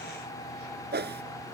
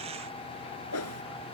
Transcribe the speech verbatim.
(no speech)